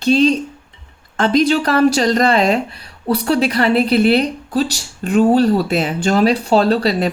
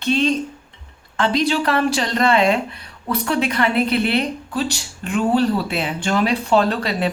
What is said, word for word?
कि अभी जो काम चल रहा है उसको दिखाने के लिए कुछ रूल होते हैं जो हमें फॉलो करने